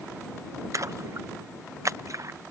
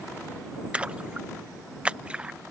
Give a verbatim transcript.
(no speech)